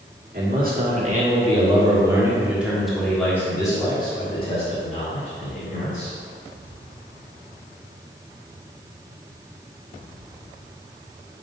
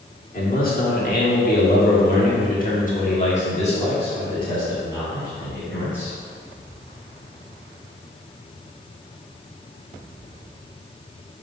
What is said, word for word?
And must not an animal be a lover of learning who determines what he likes and dislikes by the test of knowledge and ignorance?